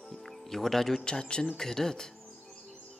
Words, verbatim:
የወዳጆቻችን ክህደት